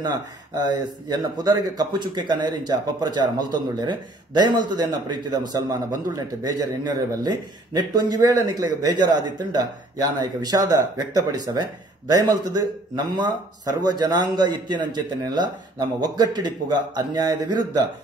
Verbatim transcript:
ಎನ್ನ ಪುದರಿಗೆ ಕಪ್ಪು ಚುಕ್ಕೆ ಕನೇರಿಂಚ ಅಪಪ್ರಚಾರ ಮಲ್ತೊಂದುಳ್ಳೇರು ದಯಮಲ್ತದೆನ್ನ ಪ್ರೀತಿದ ಮುಸಲ್ಮಾನ ಬಂಧುಳು ನೆಟ್ಟು ಬೇಜಾರು ಎಣ್ಣೆರೆವಲ್ಲಿ ನೆಟ್ಟೊಂಜಿ ವೇಳೆ ನಿಕ್ಲೆಗೆ ಬೇಜಾರಾದಿತ್ತಂಡ ಯಾನಾಯಕ ವಿಷಾದ ವ್ಯಕ್ತಪಡಿಸವೆ ದಯಮಲ್ತದು ನಮ್ಮ ಸರ್ವ ಜನಾಂಗ ಇತ್ತಿನಂಚೆತನೆಲ್ಲ ನಮ್ಮ ಒಗ್ಗಟ್ಟಿಡಿಪ್ಪುಗ ಅನ್ಯಾಯದ ವಿರುದ್ಧ